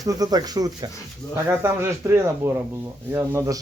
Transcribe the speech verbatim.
Ну це так шутка. Так а там же ж три набора було. Я надо